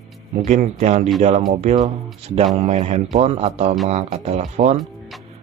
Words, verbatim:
Mungkin yang di dalam mobil sedang main handphone atau mengangkat telepon,